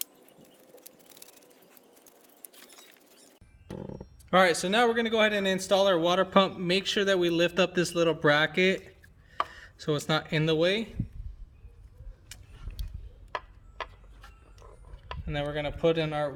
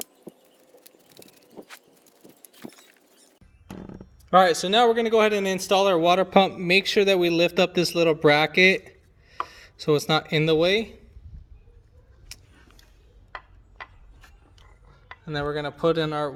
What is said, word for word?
All right, so now we're gonna go ahead and install our water pump. Make sure that we lift up this little bracket so it's not in the way. And then we're gonna put in our